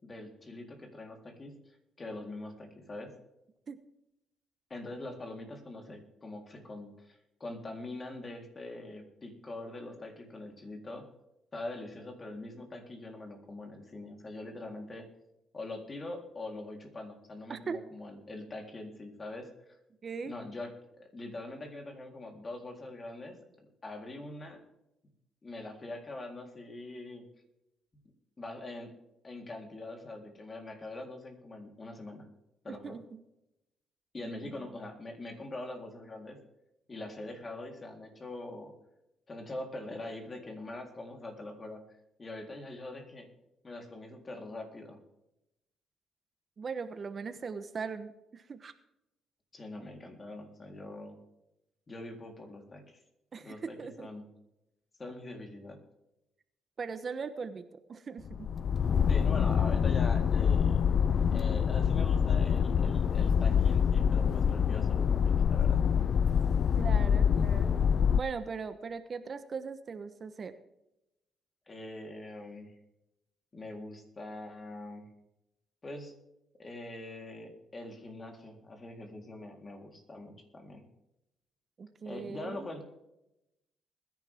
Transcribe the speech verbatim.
del chilito que traen los taquis que de los mismos taquis, ¿sabes? Entonces las palomitas cuando se, como se con- contaminan de este picor de los taquis con el chilito, sabe delicioso, pero el mismo taqui yo no me lo como en el cine. O sea, yo literalmente o lo tiro o lo voy chupando. O sea, no me como como el, el taqui en sí, ¿sabes? Ok. No, yo aquí- literalmente aquí me trajeron como dos bolsas grandes, abrí una, me la fui acabando así va- en, en cantidad, o sea, de que me, me acabé las dos en como en una semana, te lo juro. Y en México no, o sea, me, me he comprado las bolsas grandes y las he dejado y se han hecho, se han echado a perder ahí de que no me las como, o sea, te lo juro. Y ahorita ya yo de que me las comí súper rápido. Bueno, por lo menos te gustaron. Sí, no, me encantaron, o sea, yo, yo vivo por los taquis. Los taquis son, son mi debilidad. Pero solo el polvito. Sí, no, bueno, ahorita ya, eh, eh, así me gusta el, el, el taqui en sí, pero pues prefiero solo el polvito, la verdad. Claro, claro. Bueno, pero, pero ¿qué otras cosas te gusta hacer? Eh, me gusta, pues, eh, el gimnasio, hacer ejercicio me, me gusta mucho también. Ok. Eh, ya no lo cuento